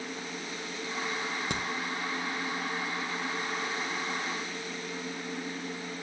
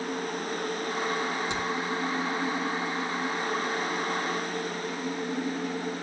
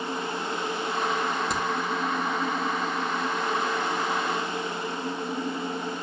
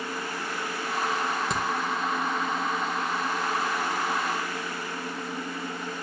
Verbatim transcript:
(no speech)